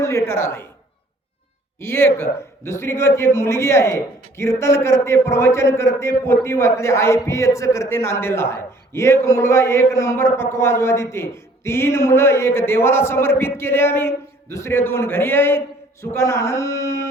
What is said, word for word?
Letter आले. एक दुसरी गोष्ट, एक मुलगी आहे, कीर्तन करते, प्रवचन करते, पोती वाचले, आय पी एस करते, नांदेडला आहे. एक मुलगा एक नंबर पकवाजवा देते. तीन मुलं, एक देवाला समर्पित केले आम्ही, दुसरे दोन घरी आहेत. सुखानं आनंद